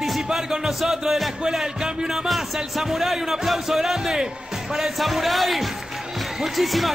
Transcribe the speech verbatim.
Participar con nosotros de la Escuela del Cambio una masa, el Samurái, un aplauso grande para el Samurái. Muchísimas